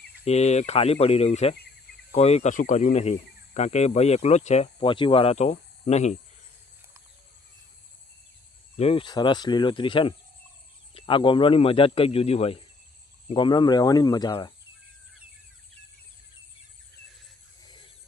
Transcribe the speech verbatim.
એ ખાલી પડી રહ્યું છે, કોઈ કશું કર્યું નથી, કારણ કે ભાઈ એકલો જ છે, પહોંચીવાળા તો નહીં. જોયું સરસ લીલોતરી છે ને. આ ગામડાની મજા જ કંઈક જુદી હોય, ગામડામાં રહેવાની જ મજા આવે.